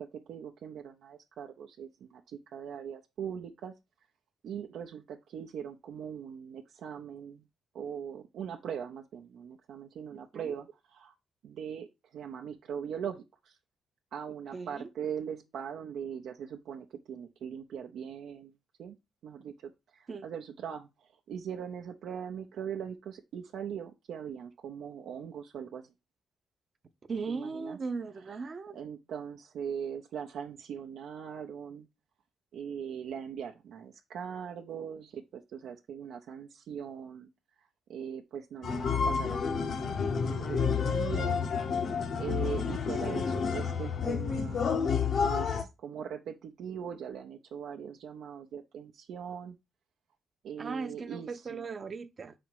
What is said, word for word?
chica que te digo que enviaron a descargos es una chica de áreas públicas y resulta que hicieron como un examen o una prueba, más bien, no un examen, sino una Ujú. prueba de que se llama microbiológicos a Ok, una parte del spa donde ella se supone que tiene que limpiar bien, ¿sí? Mejor dicho, mm, hacer su trabajo. Hicieron esa prueba de microbiológicos y salió que habían como hongos o algo así. ¿Te ¿qué? ¿De imaginas? verdad? Entonces la sancionaron, eh, la enviaron a descargos y pues tú sabes que una sanción eh, pues no le van a pasar el dinero en quince días eh, y fuera de eso pues que el Palpitó mi problema corazón. es como repetitivo, ya le han hecho varios llamados de atención Ah, es eh, que no y fue solo sí, de ahorita.